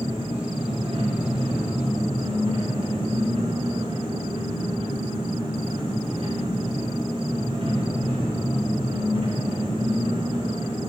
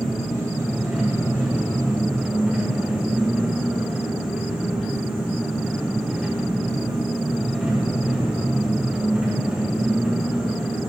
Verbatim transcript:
(no speech)